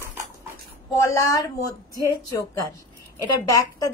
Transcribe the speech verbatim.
পলার মধ্যে চোকার। এটার ব্যাগটা